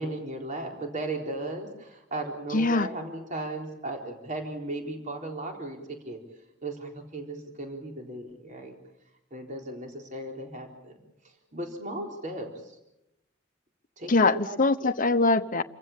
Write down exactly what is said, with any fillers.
and in your lap, but that it does, uh, no Yeah. matter how many times, uh, uh, have you maybe bought a lottery ticket? It's like, "Okay, this is gonna be the day," right? And it doesn't necessarily happen. But small steps, taking Yeah, the small five steps, I love that.